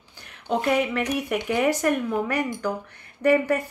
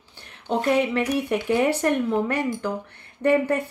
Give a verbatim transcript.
Ok, me dice que es el momento de empezar